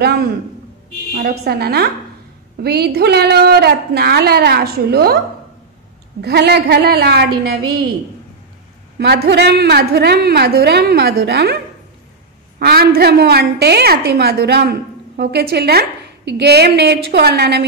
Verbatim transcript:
రత్నం. మరొకసారి వీధులలో రత్నాల రాశులు ఘలఘలలాడినవి. మధురం మధురం మధురం మధురం ఆంధ్రము అంటే అతి మధురం. ఓకే చిల్డ్రన్, ఈ గేమ్ నేర్చుకోవాలి నాన్న.